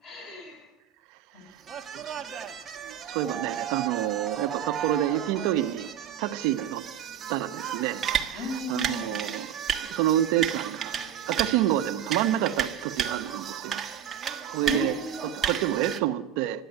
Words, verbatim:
そういえばね、あのやっぱ札幌で雪の時にタクシーに乗ったらですね、あのその運転手さんが赤信号でも止まんなかった時があるんですよ。それでこっちもえっと思って